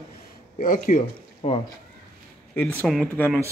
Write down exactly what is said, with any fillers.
Aqui, ó. Ó. Eles são muito gananciosos.